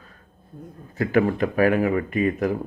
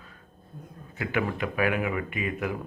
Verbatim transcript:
திட்டமிட்ட பயணங்கள் வெற்றியை தரும்.